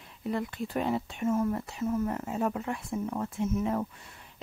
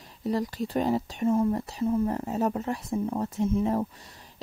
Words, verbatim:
إلا لقيتو أنا طحنوهم طحنوهم على برا حسن وتهناو